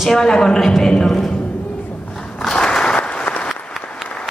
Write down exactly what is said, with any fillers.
Llévala con respeto.